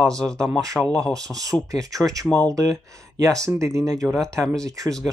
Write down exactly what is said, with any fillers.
Hazırda maşallah olsun super kök maldır. Yasin dediyinə görə təmiz iki yüz qırx